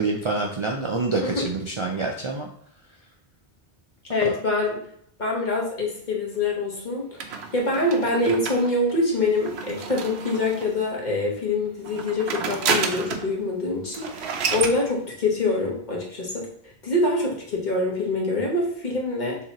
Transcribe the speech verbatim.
falan filan. Onu da kaçırdım şu an gerçi ama. Evet ben ben biraz eski diziler olsun. Ya ben ben de insomnia olduğu için benim e, kitap okuyacak ya da e, film dizi izleyecek çok vaktim duymadığım için. O yüzden çok tüketiyorum açıkçası. Dizi daha çok tüketiyorum filme göre ama filmle